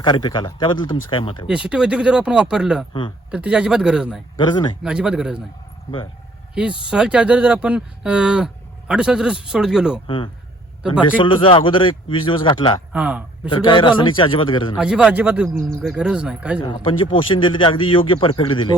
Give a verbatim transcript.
कारी पिकाला त्याबद्दल तुमचं काय मत आहे? एसीटी वैदिक जर आपण वापरलं तर त्याची अजिबात गरज नाही. गरज नाही अजिबात गरज नाही. बर ही सॉइल चार्जर जर आपण अडीच जर सोडत गेलो तर अगोदर एक वीस दिवस घातला तर रासायनिकची अजिबात गरज नाही. अजिबात अजिबात गरज नाही. काय आपण जे पोषण दिले ते अगदी योग्य परफेक्ट दिले.